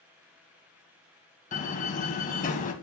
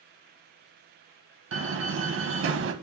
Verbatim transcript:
(no speech)